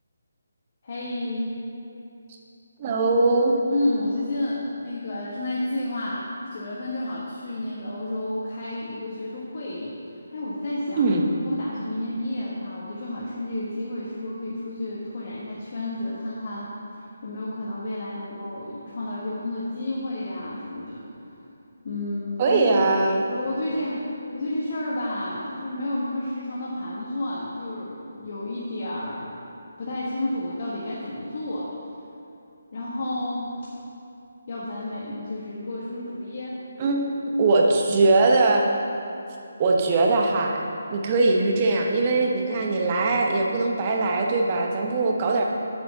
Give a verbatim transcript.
嘿，Hello，嗯，我最近那个正在计划九月份正好去那个欧洲开一个学术会议，哎，我就在想，就是嗯，如果我打算明年毕业的话，我就正好趁这个机会，是不是可以出去拓展一下圈子，看看有没有可能未来能够创造一些工作机会呀什么的。嗯，所以可以啊。我我对这我对这事儿吧，就是没有什么实诚的盘算，就是有一点儿不太清楚到底该怎么做。然后，要不咱俩就是你给我出出主意？嗯，我觉得，我觉得哈，你可以是这样，因为你看你来也不能白来，对吧？咱不搞点儿